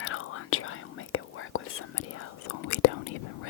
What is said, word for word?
at all and try and make it work with somebody else when we don't even